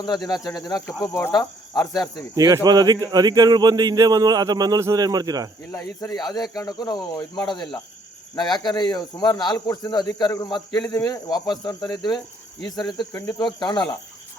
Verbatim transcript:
ದಿನಾಚರಣೆ ದಿನ ಕಪ್ಪು ಬಾವುಟ ಆರಿಸಿ ಈಗ ಅಧಿಕ ಅಧಿಕಾರಿಗಳು ಬಂದು ಹಿಂದೆ ಅಥವಾ ಮನವೊಲಿಸಿದ್ರೆ ಏನು ಮಾಡ್ತೀರಾ? ಇಲ್ಲ, ಈ ಸರಿ ಯಾವುದೇ ಕಾರಣಕ್ಕೂ ನಾವು ಇದು ಮಾಡೋದಿಲ್ಲ. ನಾವು ಯಾಕಂದರೆ ಸುಮಾರು ನಾಲ್ಕು ವರ್ಷದಿಂದ ಅಧಿಕಾರಿಗಳು ಮಾತು ಕೇಳಿದ್ದೀವಿ, ವಾಪಸ್ ತಗೊಂತಾನೆ ಇದ್ದೀವಿ. ಈ ಸರಿ ಖಂಡಿತವಾಗಿ ತಗೊಳಲ್ಲ.